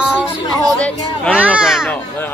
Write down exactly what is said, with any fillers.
I'll hold it. No, no, no, Brandon, no.